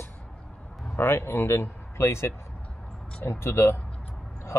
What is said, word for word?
all right, and then place it into the